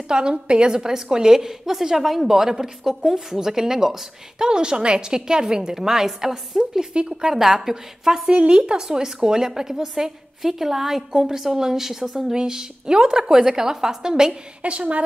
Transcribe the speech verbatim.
torna um peso para escolher e você já vai embora porque ficou confuso aquele negócio. Então a lanchonete que quer vender mais, ela simplifica o cardápio, facilita a sua escolha para que você fique lá e compre seu lanche, seu sanduíche. E outra coisa que ela faz também é chamar